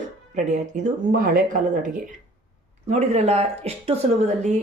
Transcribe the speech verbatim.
Ready ಆಯಿತು. ಇದು ತುಂಬ ಹಳೆ ಕಾಲದ ಅಡುಗೆ. ನೋಡಿದ್ರಲ್ಲ ಎಷ್ಟು ಸುಲಭದಲ್ಲಿ